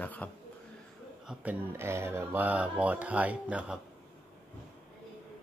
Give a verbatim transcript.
นะครับเป็นแอร์แบบว่าวอลไทป์นะครับ